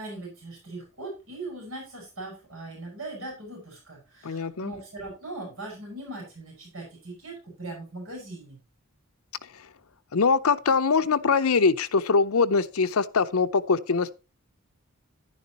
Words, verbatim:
штрих-код и узнать состав, а иногда и дату выпуска. Понятно. Но все равно важно внимательно читать этикетку прямо в магазине. Ну а как-то можно проверить, что срок годности и состав на упаковке